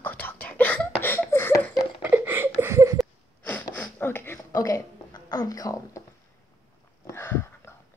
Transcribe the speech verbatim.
Go talk to her. okay, okay, I'm calm. I'm calm.